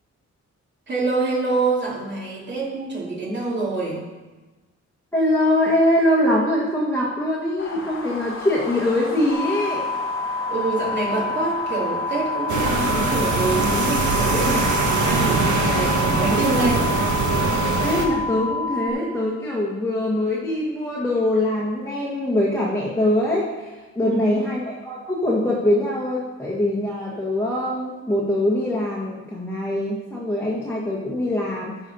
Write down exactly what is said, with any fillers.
Hello hello, dạo này Tết chuẩn bị đến đâu rồi? Hello, ê, lâu lắm rồi không gặp luôn ý, không thấy nói chuyện gì ới gì ý. Ừ, dạo này bận quá, kiểu Tết cũng sắp đến tuổi rồi, mình thích kiểu ăn ờ, bánh chưng này. Ê, mà tớ cũng thế, tớ kiểu vừa mới đi mua đồ làm nem với cả mẹ tớ ấy. Đợt Ừ. này hai mẹ con cứ quần quật với nhau thôi, tại vì nhà tớ, ờ, bố tớ đi làm cả ngày, xong rồi anh trai tớ cũng đi làm.